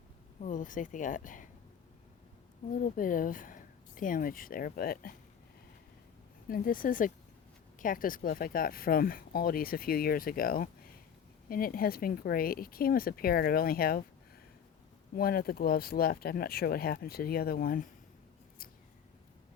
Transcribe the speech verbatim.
Oh, looks like they got a little bit of damage there, but and this is a cactus glove I got from Aldi's a few years ago, and it has been great. It came as a pair, and I only have one of the gloves left. I'm not sure what happened to the other one.